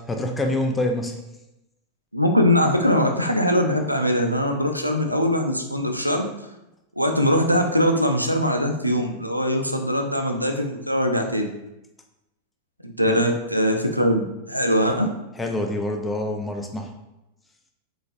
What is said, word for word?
هتروح كام يوم طيب مثلا؟ ممكن على فكره لو في حاجه حلوه بحب اعملها ان انا بروح شرم الاول بحجز فندق في شرم. وقت ما اروح دهب كده بطلع من شرم على دهب في يوم اللي هو يوم صد رد اعمل دايفنج وكده وارجع تاني. انت إيه رايك؟ آه، فكره حلوه ها؟ حلوة دي برضه، اه أول مرة أسمعها.